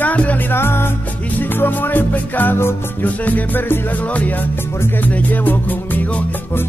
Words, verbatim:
La realidad, y si tu amor es pecado, yo sé que perdí la gloria, porque te llevo conmigo.